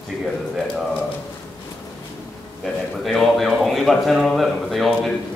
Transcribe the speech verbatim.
together that uh, that but they all they all only about ten or eleven, but they all did